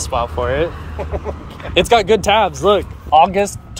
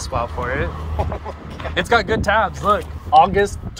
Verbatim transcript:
spot for it. It's got good tabs. Look, August